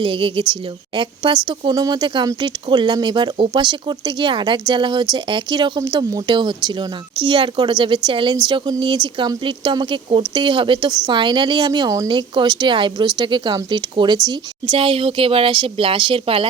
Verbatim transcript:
লেগে গেছিলো। এক পাশ তো কোনো মতে কমপ্লিট করলাম, এবার ওপাশে করতে গিয়ে আর এক জ্বালা হয়েছে, একই রকম তো মোটেও হচ্ছিল না। কি আর করা যাবে, চ্যালেঞ্জ যখন নিয়েছি কমপ্লিট তো আমাকে করতেই হবে। তো ফাইনালি আমি অনেক কষ্টে আইব্রোজটাকে কমপ্লিট করেছি। যাই হোক, এবার আসে ব্লাশের পালা।